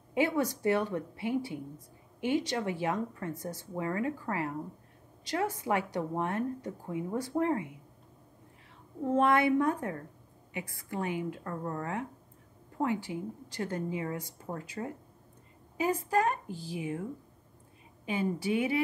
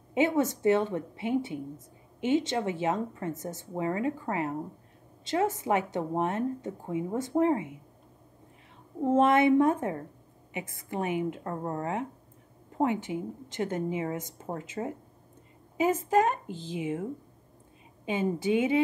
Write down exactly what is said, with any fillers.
It was filled with paintings, each of a young princess wearing a crown, just like the one the queen was wearing. "Why, Mother," exclaimed Aurora, pointing to the nearest portrait, "is that you?" "Indeed it